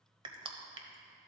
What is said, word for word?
(no speech)